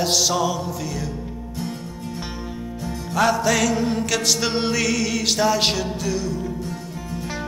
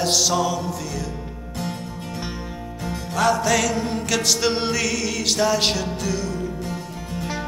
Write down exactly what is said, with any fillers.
song for you. I think it's the least I should do.